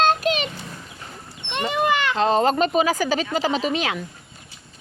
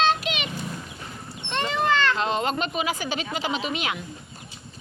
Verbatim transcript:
Bakit? Dalawa. Oo, wag mo punas sa damit mo, madumi yan.